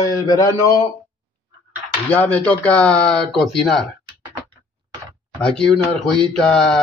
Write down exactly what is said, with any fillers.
El verano ya me toca cocinar. Aquí unas joyitas